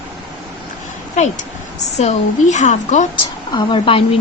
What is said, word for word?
Right, so we have got our binary